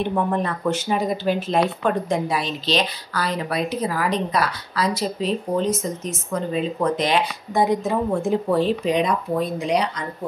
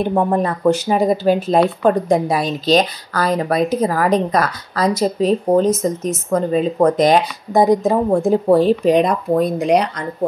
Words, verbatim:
మీరు మమ్మల్ని ఆ క్వశ్చన్ అడగటువంటి లైఫ్ పడుద్దండి ఆయనకి, ఆయన బయటికి రాడు ఇంకా అని చెప్పి పోలీసులు తీసుకొని వెళ్ళిపోతే దరిద్రం వదిలిపోయి పేడ పోయిందిలే అనుకో.